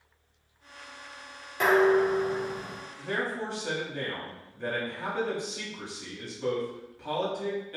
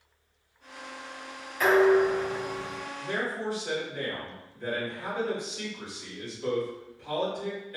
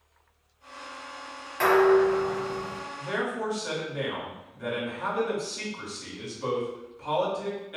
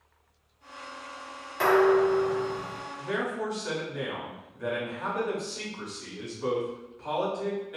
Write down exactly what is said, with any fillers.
Therefore set it down, that an habit of secrecy is both politic